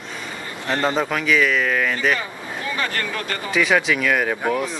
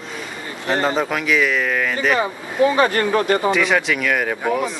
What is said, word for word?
And then the Kongi and the T-shirt in your boss.